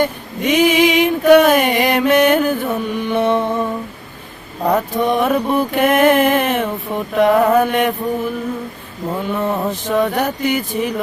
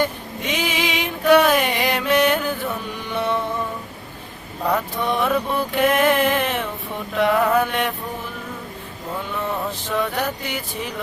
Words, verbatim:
দিন কায়েমের জন্য পাথর বুকে ফোটালে ফুল মনুষ্য জাতি ছিল